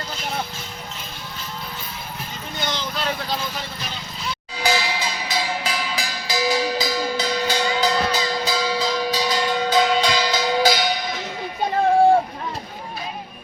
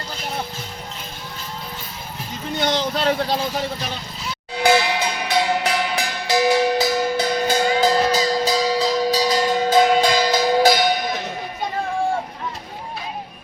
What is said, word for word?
Usara ikut jalan, usara ikut jalan.